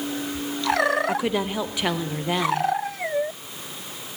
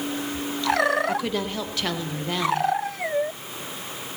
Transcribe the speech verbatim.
I could not help telling her then.